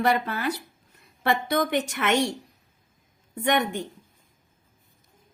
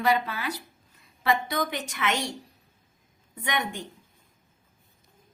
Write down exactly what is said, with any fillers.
Number पाँच, पत्तों पे छाई जर्दी।